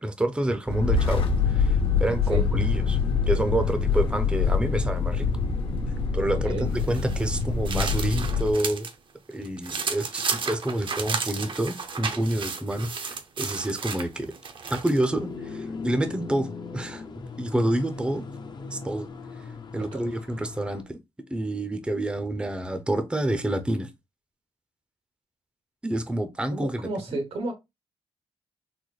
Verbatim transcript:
las tortas del jamón del Chavo eran con Sí. bolillos, que son otro tipo de pan que a mí me sabe más rico. Pero la torta Ok. te cuenta que es como más durito y es, es como si fuera un puñito, un puño de tu mano. Entonces sí es como de que está curioso y le meten todo. Y cuando digo todo, es todo. El otro día fui a un restaurante y vi que había una torta de gelatina y es como pan con ¿Cómo, cómo gelatina. se, cómo,